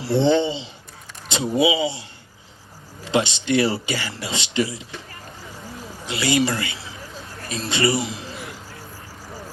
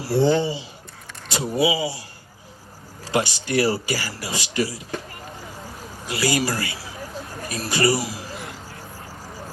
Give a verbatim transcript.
Wall to wall, but still Gandalf stood, glimmering in gloom.